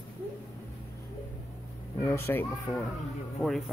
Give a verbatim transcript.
Real shape before forty-five.